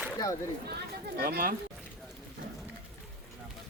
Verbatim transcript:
ஆமா